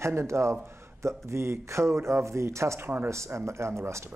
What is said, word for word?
independent of the, the code of the test harness and the, and the rest of it.